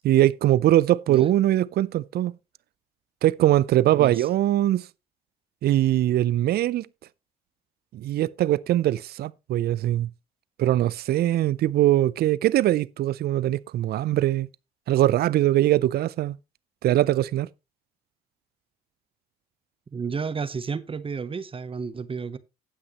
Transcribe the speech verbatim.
Y hay como puros dos por Ya. uno y descuento en todo. Estáis como entre Papa Buenísimo. John's y el Melt y esta cuestión del Subway, así. Pero no sé, tipo, ¿qué, qué te pedís tú así cuando tenés como hambre? Algo rápido que llegue a tu casa, te da lata cocinar. Yo casi siempre pido pizza cuando pido.